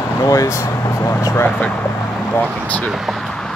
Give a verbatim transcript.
noise, there's a lot of traffic walking too.